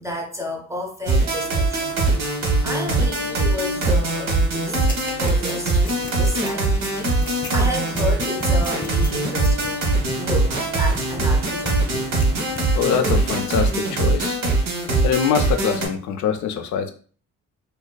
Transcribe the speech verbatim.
That's a perfect description. I lean towards the this focus this time. I have heard it's a really interesting. Look at anarchism. Oh, that's a fantastic choice. A masterclass in contrasting society.